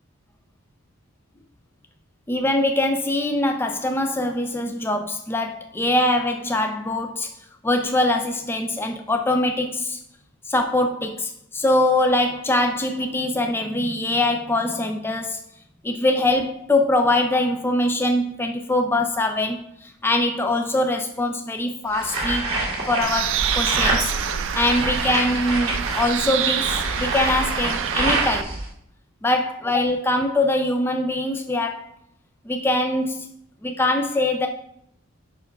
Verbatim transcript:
Even we can see in a customer services jobs that A I with chatbots, virtual assistants, and automatics support ticks. So, like chat G P Ts and every A I call centers, it will help to provide the information twenty-four by seven, and it also responds very fastly for our questions. And we can also give, we can ask it anytime, but while come to the human beings we have we can we can't say that